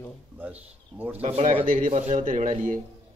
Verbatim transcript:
बस मोड़ से बड़ा कर देख रही है, तेरे बना लिए